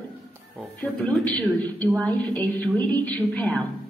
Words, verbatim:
The Bluetooth device is ready to pair.